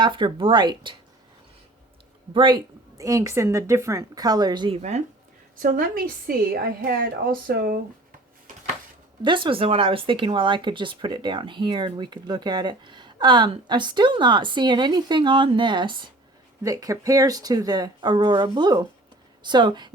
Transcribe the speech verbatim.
after bright, bright inks in the different colors even. So let me see. I had also, this was the one I was thinking, well, I could just put it down here and we could look at it. Um, I'm still not seeing anything on this that compares to the Aurora Blue. So